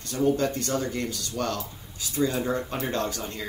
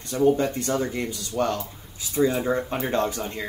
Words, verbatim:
because I will bet these other games as well. There's three hundred underdogs on here.